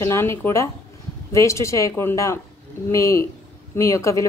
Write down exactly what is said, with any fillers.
క్షణాన్ని కూడా వేస్ట్ చేయకుండా మీ మీ యొక్క విలువ